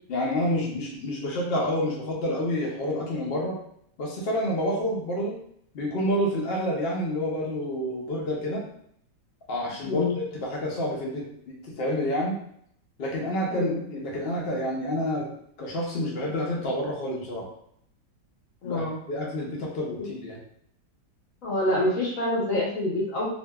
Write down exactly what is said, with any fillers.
يعني انا مش مش مش بشجع قوي، مش بفضل قوي حوار الاكل من بره، بس فعلا لما بخرج برضه بيكون برضه في الاغلب يعني اللي هو برضه برجر كده، عشان برضه بتبقى حاجه صعبه في البيت تتعمل يعني. لكن انا كان لكن انا ك... يعني انا كشخص مش بحب الاكل بتاع بره خالص بصراحه. بحب اه اكل البيت اكتر بكتير يعني. اه لا مفيش فعلا زي اكل البيت. اه